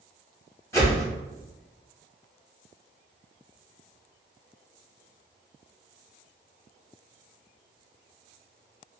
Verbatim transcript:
(no speech)